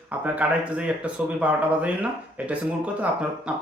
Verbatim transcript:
আপনার কাটাইতে যাই একটা ছবি বারোটা বাজাবেন না, এটা হচ্ছে মূল কথা। আপনার